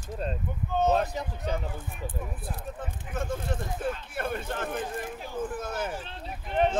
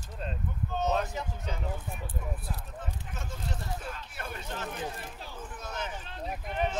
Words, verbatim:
Tyle. Właśnie ja tu chciałem na boisko. Chyba dobrze, że to kijałeś, ale kurwa.